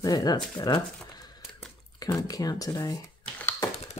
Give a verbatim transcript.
There, that's better. Can't count today.